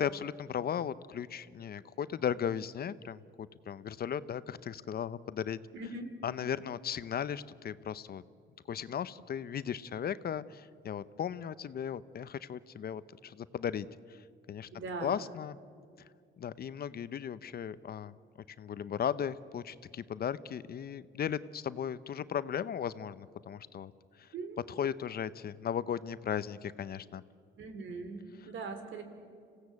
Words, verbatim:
ты абсолютно права, вот ключ не какой-то дороговизне, прям какой-то прям вертолет, да, как ты сказала, подарить, Мгм. а, наверное, вот в сигнале, что ты просто вот такой сигнал, что ты видишь человека, я вот помню о тебе, вот я хочу вот тебе вот что-то подарить. Конечно, это Да. классно, да, и многие люди вообще а, очень были бы рады получить такие подарки и делят с тобой ту же проблему, возможно, потому что вот подходят уже эти новогодние праздники, конечно. Мгм. Да, скорее